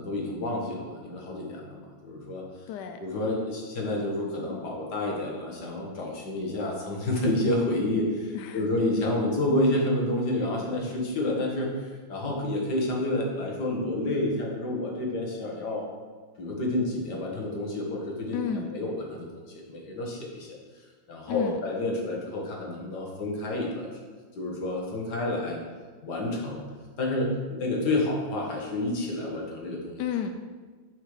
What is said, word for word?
都已经忘记了，你们好几年了嘛，就是说，对，比如说现在就是说可能宝宝大一点了，想找寻一下曾经的一些回忆，比如说以前我们做过一些什么东西，然后现在失去了，但是然后也可以相对的来说罗列一下，就是我这边想要，比如说最近几年完成的东西，或者是最近几年没有完成的东西，每个人都写一写，然后来列出来之后，看看能不能分开一段，就是说分开来完成。但是那个最好的话，还是一起来完成这个东西。嗯。